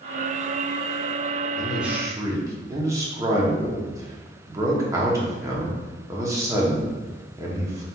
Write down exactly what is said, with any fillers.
and a shriek, indescribable, broke out of him of a sudden, and he